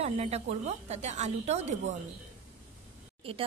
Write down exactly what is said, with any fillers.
রান্নাটা করব, তাতে আলুটাও দেবো আমি। এটা